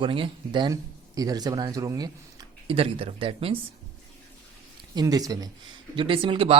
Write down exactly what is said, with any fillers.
करेंगे, देन इधर से बनाने शुरू होंगे इधर की तरफ, that means in this way में। जो डेसिमल के बाद